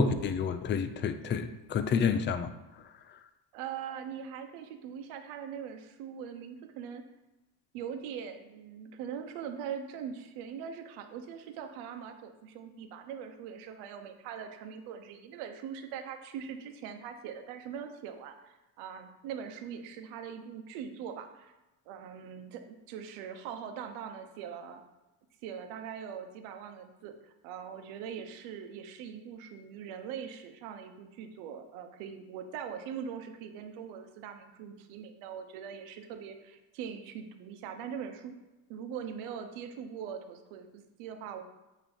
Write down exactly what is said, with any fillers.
可以给我推推推，可推荐一下吗？呃，你还可以去读一下他的那本书，我的名字可能有点，可能说的不太正确，应该是卡，我记得是叫《卡拉马佐夫兄弟》吧。那本书也是很有名，他的成名作之一。那本书是在他去世之前他写的，但是没有写完啊、那本书也是他的一部巨作吧。嗯，这就是浩浩荡荡的写了写了大概有几百万个字，呃，我觉得也是也是一部属于人类史上的一部巨作，呃，可以我在我心目中是可以跟中国的四大名著提名的，我觉得也是特别建议去读一下。但这本书如果你没有接触过陀思妥耶夫斯基的话，